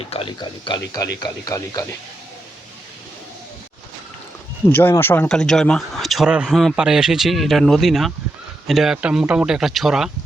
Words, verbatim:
কালী কালী কালী কালী কালী কালী কালী। জয় মা শ্মশানকালী, জয় মা। ছড়ার পাড়ে এসেছি। এটা নদী না, এটা একটা মোটামুটি একটা ছড়া।